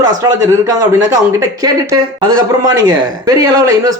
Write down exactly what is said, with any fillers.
astrologer இருக்காங்க அப்படின்னாக்கா அவங்க கிட்ட கேட்டுட்டு அதுக்கப்புறமா நீங்க பெரிய அளவுல இன்வெஸ்ட்